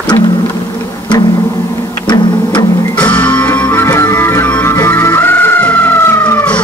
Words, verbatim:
(no speech)